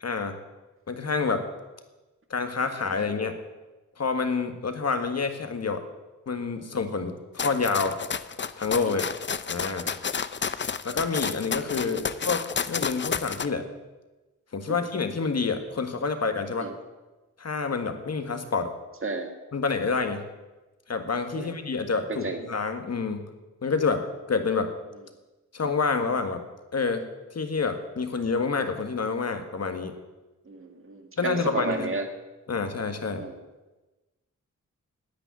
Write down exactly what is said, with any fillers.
อาแม้กระทั่งแบบการค้าขายอะไรเงี้ยพอมันรัฐบาลมันแยกแค่อันเดียวอะมันส่งผลทอดยาวทั้งโลกเลยอ่าแล้วก็มีอีกอันนึงก็คือพวกเรื่องพวกสถานที่แหละผมคิดว่าที่ไหนที่มันดีอ่ะคนเขาก็จะไปกันใช่ป่ะถ้ามันแบบไม่มีพาสปอร์ตใช่มันไปไหนก็ได้ไงแบบบางที่ที่ไม่ดีอาจจะแบบถูกล้างอืมมันก็จะแบบเกิดเป็นแบบช่องว่างระหว่างแบบเออที่ที่แบบมีคนเยอะมากๆกับคนที่น้อยมากๆประมาณนี้ก็น่าจะประมาณนี้อ่าใช่ใช่